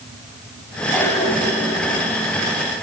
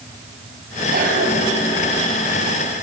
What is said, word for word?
(no speech)